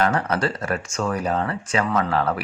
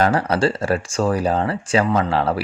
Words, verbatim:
ആണ്, അത് റെഡ് സോയിലാണ്, ചെമ്മണ്ണാണ്. അപ്പോൾ